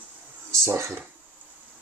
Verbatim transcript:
сахар.